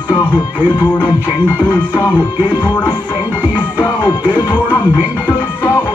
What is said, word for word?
सा होके थोड़ा जेंटल सा होके थोड़ा सेंटी सा होके थोड़ा मेंटल सा